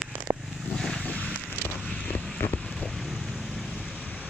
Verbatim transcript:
(no speech)